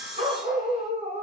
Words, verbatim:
(no speech)